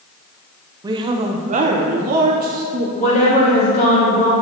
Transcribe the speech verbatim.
We have a very large school. Whatever has gone wrong